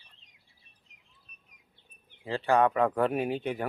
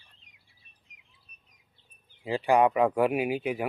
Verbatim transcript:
હેઠા આપણા ઘરની નીચે